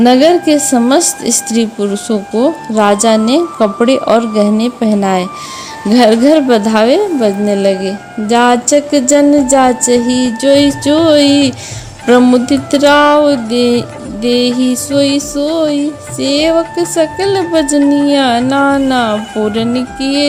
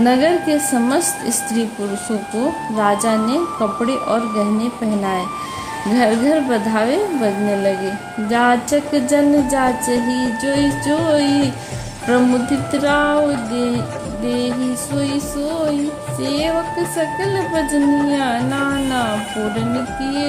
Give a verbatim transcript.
नगर के समस्त स्त्री पुरुषों को राजा ने कपड़े और गहने पहनाए। घर घर बधावे बजने लगे। जाचक जन जाचही जोई जोई, प्रमुदित राव दे देही सोई सोई। सेवक सकल भजनिया नाना पूरन किए।